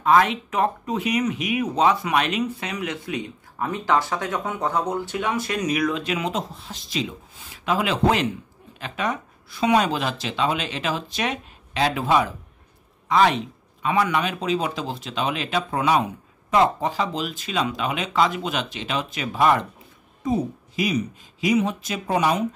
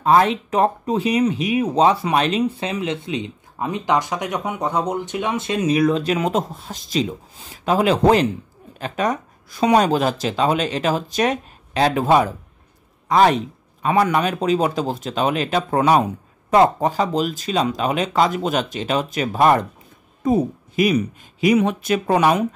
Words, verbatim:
I talked to him, he was smiling shamelessly. আমি তার সাথে যখন কথা বলছিলাম সে নির্লজ্জের মতো হাসছিল। তাহলে when একটা সময় বোঝাচ্ছে, তাহলে এটা হচ্ছে অ্যাডভার্ব। I আমার নামের পরিবর্তে বসছে, তাহলে এটা প্রোনাউন। টক কথা বলছিলাম, তাহলে কাজ বোঝাচ্ছে, এটা হচ্ছে ভার্ব। টু হিম হিম হচ্ছে প্রোনাউন।